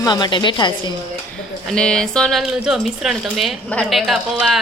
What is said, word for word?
જમવા માટે બેઠા છે અને સોનલનું જો મિશ્રણ તમે બટેકા પૌવા